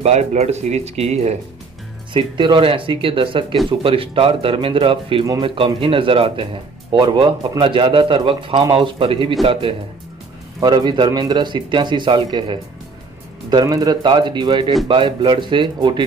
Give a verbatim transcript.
By blood series की ही है। सित्तर और अस्सी के दशक के सुपरस्टार धर्मेंद्र अब फिल्मों में कम ही नजर आते हैं और वह अपना ज़्यादातर वक्त फार्म हाउस पर ही बिताते हैं और अभी धर्मेंद्र सत्तासी साल के हैं। धर्मेंद्र ताज डिवाइडेड बाय ब्लड से ओ टी